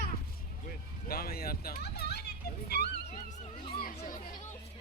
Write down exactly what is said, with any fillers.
Dame yardım.